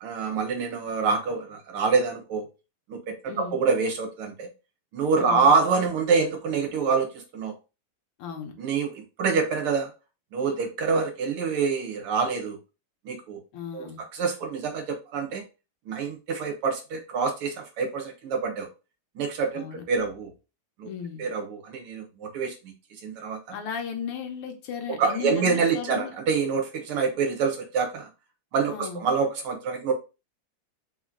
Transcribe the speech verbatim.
ఆహ్, మళ్ళీ నేను రాక రాలేదనుకో, నువ్వు పెట్టిన హ్మ్. డబ్బు కూడా వేస్ట్ అవుతదంటే, నువ్వు హ్మ్. రాదు అని ముందే ఎందుకు నెగెటివ్‌గా ఆలోచిస్తున్నావు? అవును. నీవు ఇప్పుడే చెప్పాను కదా! నువ్వు దగ్గర వరకెళ్ళి రాలేదు. నీకు ఆ! నువ్వు సక్సెస్‌ఫుల్ నిజంగా చెప్పాలంటే తొంభై ఐదు శాతం క్రాస్ చేసి ఆ ఐదు శాతం కింద పడ్డావు. నెక్స్ట్ అటెంప్ట్ అవును. ప్రిపేర్ అవ్వు. నువ్వు హ్మ్. ప్రిపేర్ అవ్వు అని నేను మోటివేషన్ ఇచ్చేసిన తర్వాత అలా ఎన్నేళ్ళు ఇచ్చారు? ఒక ఎన్ని ఎనిమిది నెలలు నెలలిచ్చారండి. ఇచ్చారండి? అంటే ఈ నోటిఫికేషన్ అయిపోయి రిజల్ట్స్ వచ్చాక మళ్ళీ ఆ! ఒక సం మళ్ళా ఒక సంవత్సరానికి నో